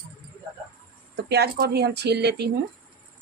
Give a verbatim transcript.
तो प्याज को भी हम छील लेती हूँ।